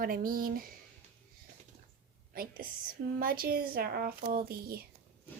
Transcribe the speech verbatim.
what I mean. Like, the smudges are awful, the